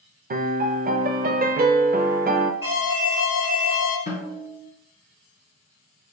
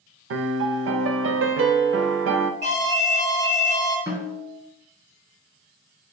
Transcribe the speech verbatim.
(no speech)